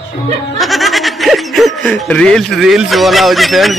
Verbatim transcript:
Reels reels वाला हो जी friends.